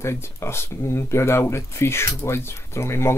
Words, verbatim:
Egy, az, például egy fish, vagy tudom én,